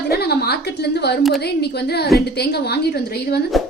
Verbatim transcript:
நாங்கள் மார்க்கெட்லேருந்து வரும்போதே இன்னைக்கு வந்து ரெண்டு தேங்காய் வாங்கிட்டு வந்துடும். இது வந்து